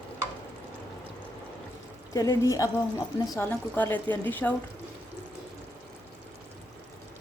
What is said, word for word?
चलिए जी, अब हम अपने सालन को कर लेते हैं डिश आउट।